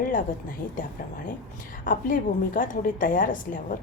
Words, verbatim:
वेळ लागत नाही त्याप्रमाणे आपली भूमिका थोडी तयार असल्यावर